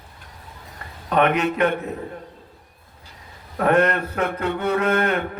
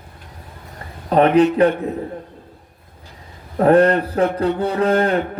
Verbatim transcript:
आगे क्या कहे? है सतगुर